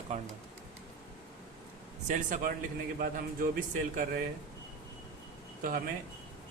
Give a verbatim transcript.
Account. Sales account लिखने के बाद हम जो भी सेल कर रहे हैं तो हमें